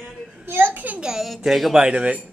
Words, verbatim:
You can get it. Take a bite of it.